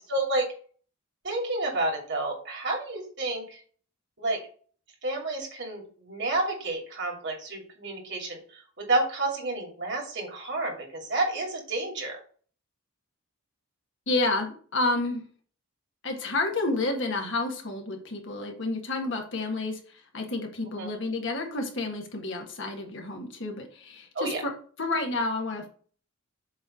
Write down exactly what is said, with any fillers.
So, like, thinking about it though, how do you think, like, families can navigate conflicts through communication without causing any lasting harm? Because that is a danger. Yeah, um, it's hard to live in a household with people. Like when you talk about families, I think of people Hmm. living together. Of course, families can be outside of your home too, but Oh, just yeah. for for right now, I want to